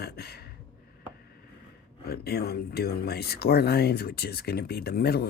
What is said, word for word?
But now I'm doing my score lines, which is going to be the middle